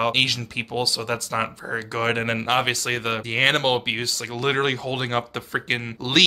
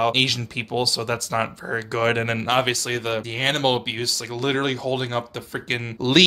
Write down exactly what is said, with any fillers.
Asian people, so that's not very good. And then obviously the, the animal abuse, like literally holding up the freaking leash